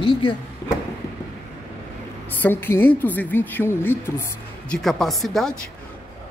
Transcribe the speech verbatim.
Liga. São quinhentos e vinte e um litros de capacidade.